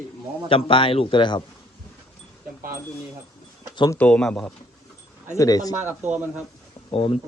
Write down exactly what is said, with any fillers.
จำปาลูกตัวอะไรครับจำปาตัวนี้ครับสมโตมาบ่ครับคือมันมากับตัวมันครับโอ้มัน